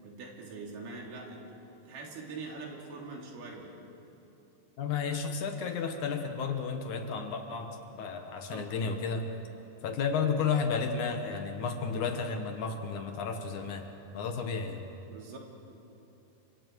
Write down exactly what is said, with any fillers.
والضحك زي زمان، لا تحس الدنيا قلبت فورمال شويه. ما هي الشخصيات كده كده اختلفت برضه، وانتوا بعدتوا عن بعض عشان الدنيا وكده. فتلاقي برضه كل واحد بقى ليه دماغ، يعني دماغكم دلوقتي غير ما دماغكم لما اتعرفتوا زمان. ما ده طبيعي يعني. بالظبط.